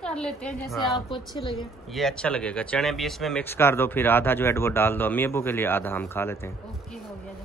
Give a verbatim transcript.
कर लेते हैं जैसे हाँ। आपको अच्छे लगे। ये अच्छा लगेगा। चने भी इसमें मिक्स कर दो, फिर आधा जो है वो डाल दो अम्मी अबू के लिए, आधा हम खा लेते हैं। ओके हो गया।